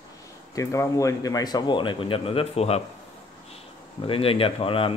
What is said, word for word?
Nên các bác mua những cái máy xáo bộ này của Nhật nó rất phù hợp. Mà cái người Nhật họ làm